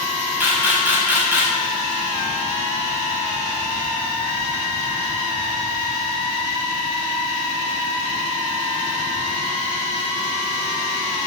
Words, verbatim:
(no speech)